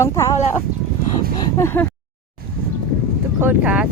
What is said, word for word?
รองเท้าแล้วทุกคนค่ะ